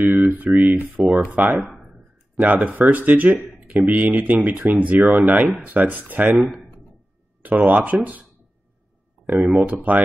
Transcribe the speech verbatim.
two, three, four, five. Now the first digit can be anything between zero and nine, so that's ten total options. And we multiply